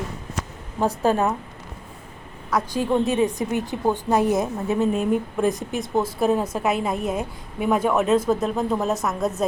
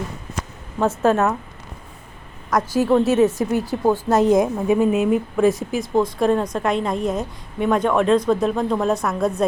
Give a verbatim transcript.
मस्त ना. आजची कोणती रेसिपीची पोस्ट नाही आहे, म्हणजे मी नेहमी रेसिपीज पोस्ट करेन असं काही नाही आहे. मी माझ्या ऑर्डर्सबद्दल पण तुम्हाला सांगत जाईल.